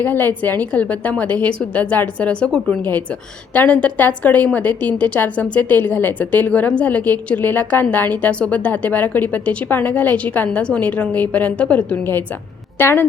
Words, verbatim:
घालायचे आणि खलबत्त्यामध्ये हे सुद्धा जाडसर असं कुटून घ्यायचं। त्यानंतर त्याच कढईमध्ये तीन ते चार चमचे तेल घालायचं। तेल गरम झालं की एक चिरलेला कांदा आणि त्यासोबत दहा ते बारा कढीपत्त्याची पानं घालायची। कांदा सोनेरी रंग येईपर्यंत परतून घ्यायचा। त्यानंतर